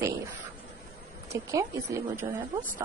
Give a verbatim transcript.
safe, ठीक है, इसलिए वो जो है वो